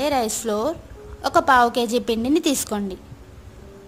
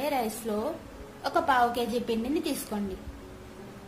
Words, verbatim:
Rice flour ఒక పావు KG పిండిని తీసుకోండి.